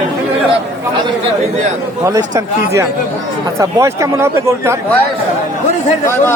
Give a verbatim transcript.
Holstein Friesian. আচ্ছা, বয়স কেমন হবে গরুটার?